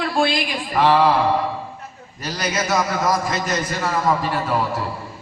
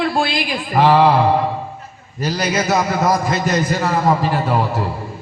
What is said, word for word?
বইয়ে গেছে। হ্যাঁ এর লাগে তো আপনি দাওয়াত খাইতে আইছেন আর আমার বিনা দাওয়াতে।